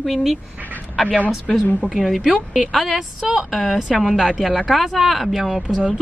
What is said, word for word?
quindi abbiamo speso un pochino di più. E adesso eh, siamo andati alla casa, abbiamo posato tutto